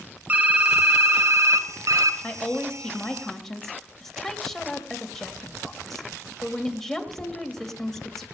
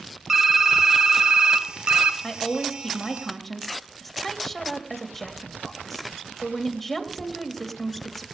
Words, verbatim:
I always keep my conscience as tight shut up as a jack-in-the-box, for when it jumps into existence, it's